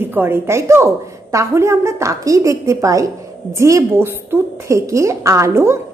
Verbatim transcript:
করে, তাই তো? তাহলে আমরা তাকেই দেখতে পাই যে বস্তুর থেকে আলো